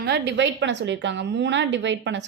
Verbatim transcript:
divide பண்ண சொல்லியிருக்காங்க, மூணாக டிவைட் பண்ண